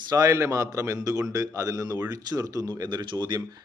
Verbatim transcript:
ഇസ്രായേലിനെ മാത്രം എന്തുകൊണ്ട് അതിൽ നിന്ന് ഒഴിച്ചു നിർത്തുന്നു എന്നൊരു ചോദ്യം